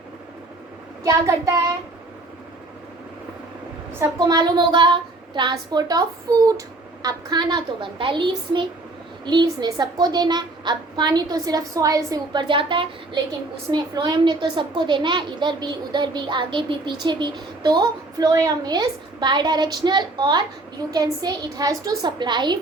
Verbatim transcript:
क्या करता है, सबको मालूम होगा, ट्रांसपोर्ट ऑफ फूड। अब खाना तो बनता है लीव्स में, लीव्स ने सबको देना है। अब पानी तो सिर्फ सॉइल से ऊपर जाता है, लेकिन उसमें फ्लोएम ने तो सबको देना है, इधर भी उधर भी आगे भी पीछे भी। तो फ्लोएम इज बाई डायरेक्शनल और you can say it has to supply